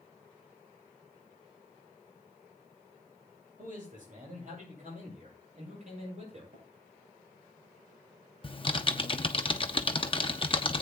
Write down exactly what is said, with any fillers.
Who is this man, and how did he come in here? And who came in with him?